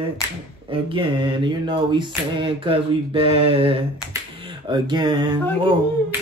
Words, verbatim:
Again, you know we saying cause we bad. Again. Whoa.